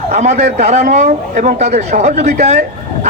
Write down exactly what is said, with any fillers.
আমাদের দাঁড়ানো এবং তাদের সহযোগিতায়